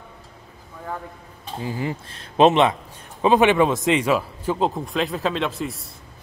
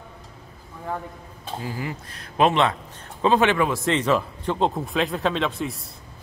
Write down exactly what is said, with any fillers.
Uhum. Vamos lá. Como eu falei pra vocês, ó, que eu com o flash vai ficar melhor pra vocês